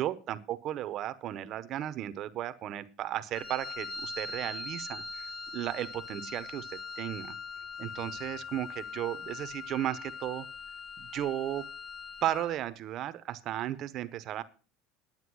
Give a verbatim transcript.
yo tampoco le voy a poner las ganas, ni entonces voy a poner pa hacer para que usted realiza la el potencial que usted tenga. Entonces, como que yo es decir, yo más que todo, yo paro de ayudar hasta antes de empezar a